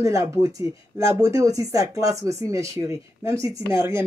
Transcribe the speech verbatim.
de la beauté. La beauté aussi, ça classe aussi, mes chéris. Même si tu n'as rien.